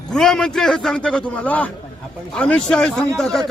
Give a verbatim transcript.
गृहमंत्री हे सांगता का तुम्हाला? अमित शहा हे सांगता का?